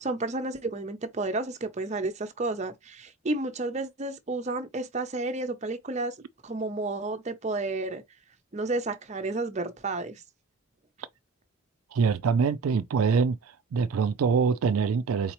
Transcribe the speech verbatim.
son personas igualmente poderosas que pueden saber estas cosas. Y muchas veces usan estas series o películas como modo de poder, no sé, sacar esas verdades. Ciertamente, y pueden de pronto tener interés